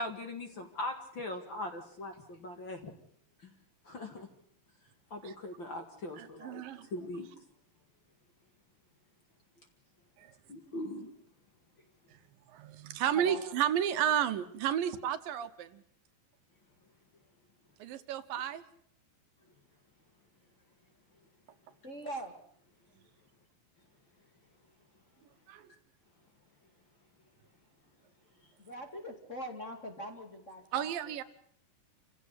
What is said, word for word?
Getting me some oxtails. Ah, to slap somebody. I've been craving oxtails for like two weeks. How many? How many? Um, how many spots are open? Is it still five? No. Yeah, I think it's four now because Damo just got. Oh yeah, yeah.